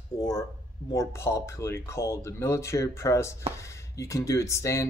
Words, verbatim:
or more popularly called the military press. You can do it stand